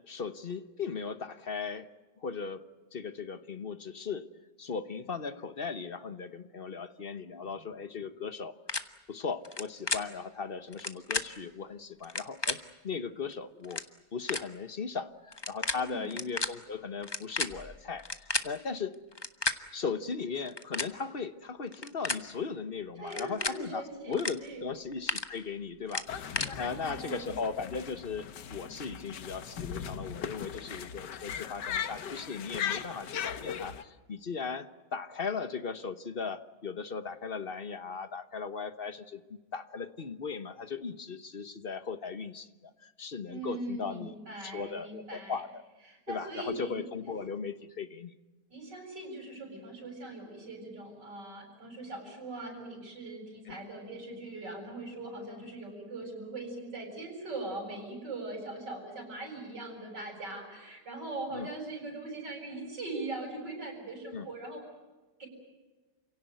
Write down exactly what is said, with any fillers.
手机并没有打开，或者这个这个屏幕只是锁屏放在口袋里，然后你在跟朋友聊天，你聊到说，哎，这个歌手不错，我喜欢，然后他的什么什么歌曲我很喜欢，然后，哎，那个歌手我不是很能欣赏，然后他的音乐风格可能不是我的菜。呃，但是手机里面可能它会它会听到你所有的内容嘛，然后它会把所有的东西一起推给你，对吧？呃，那这个时候反正就是我是已经比较习以为常了，我认为这是一个科技发展的大趋势，你也没办法去改变它。你既然打开了这个手机的有的时候打开了蓝牙，打开了 WiFi，甚至打开了定位嘛，它就一直其实是在后台运行的，是能够听到你嗯，明白说的任何话明白。的，对吧？那所然后就会以你通过流媒体推给你。您相信就是说比方说像有一些这种，呃，比方说小说啊，那种影视题材的电视剧啊，它会说好像就是有一个什么卫星在监测每一个小小的像蚂蚁一样的大家，然后好嗯。像是一个东西像一个仪器一样去窥探你的生嗯。活，然后给